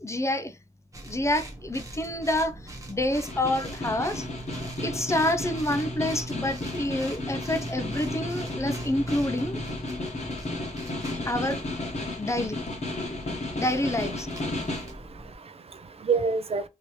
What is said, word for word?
react, react within the days or hours. It starts in one place but it affects everything less including our daily daily lives. Yes,